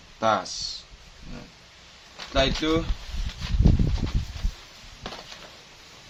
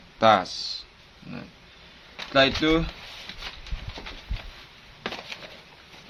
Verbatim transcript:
tas. Setelah itu